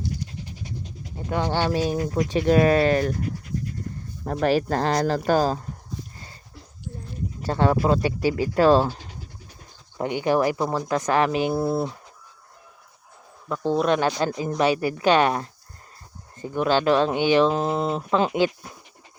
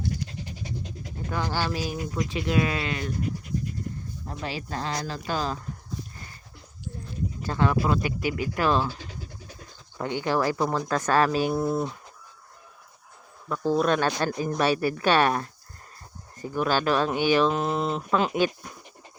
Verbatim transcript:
Ito ang aming Puchi girl. Mabait na ano to. Tsaka protective ito. Pag ikaw ay pumunta sa aming bakuran at uninvited ka, sigurado ang iyong pangit